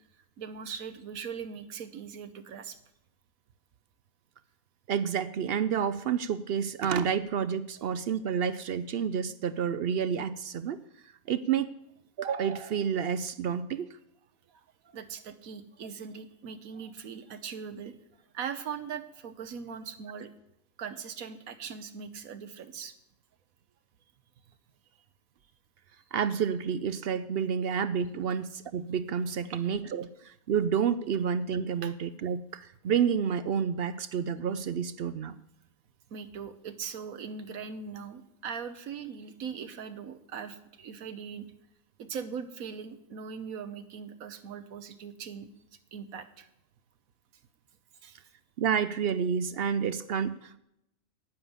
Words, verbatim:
demonstrate visually makes it easier to grasp. Exactly, and they often showcase uh, dye projects or simple lifestyle changes that are really accessible. It make it feel less daunting. That's the key, isn't it? Making it feel achievable. I have found that focusing on small, consistent actions makes a difference. Absolutely, it's like building a habit. Once it becomes second nature, you don't even think about it. Like bringing my own bags to the grocery store now. Me too. It's so ingrained now. I would feel guilty if I do. If if I did. It's a good feeling knowing you are making a small positive change impact. Yeah, it really is, and it's con-